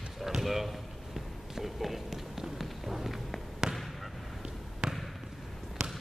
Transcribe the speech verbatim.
Start left, pull, pull.